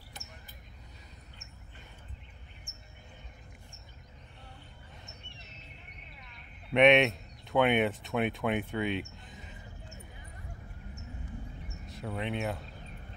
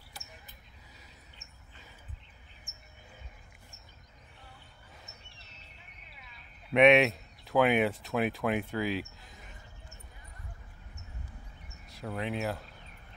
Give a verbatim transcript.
May twentieth, twenty twenty-three. Serenia.